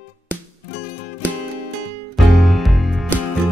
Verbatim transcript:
(no speech)